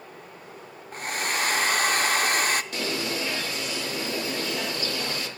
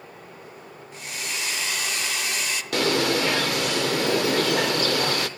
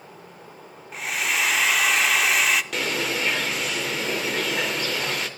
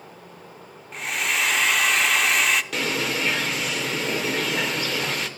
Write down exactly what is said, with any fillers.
(no speech)